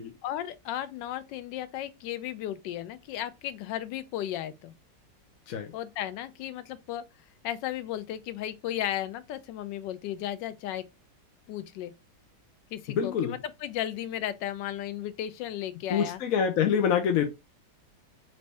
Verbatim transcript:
और और north India का एक ये भी ब्यूटी है ना कि आपके घर भी कोई आए तो चाय। होता है ना कि मतलब अ, ऐसा भी बोलते हैं कि भाई कोई आया है ना तो ऐसे मम्मी बोलती है जा जा चाय पूछ ले किसी को कि बिल्कुल, मतलब कोई जल्दी में रहता है मान लो इनविटेशन लेके आया। पूछते क्या है, पहले ही बना के दे